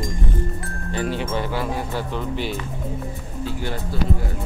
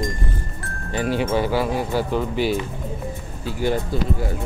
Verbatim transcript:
Yang ni barang satu lebih tiga ratus juga.